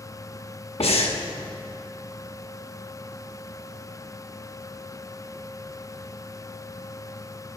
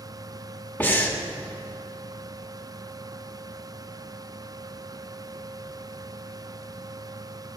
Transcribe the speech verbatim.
(no speech)